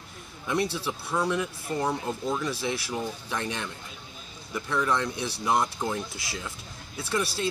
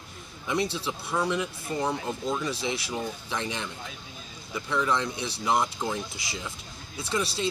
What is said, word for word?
That means it's a permanent form of organizational dynamic. The paradigm is not going to shift. It's going to stay